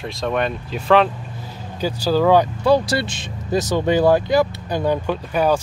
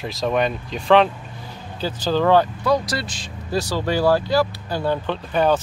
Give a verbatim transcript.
So when your front gets to the right voltage, this will be like, yep, and then put the power